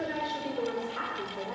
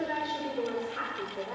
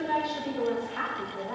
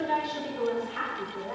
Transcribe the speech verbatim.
Why should people less happy for that?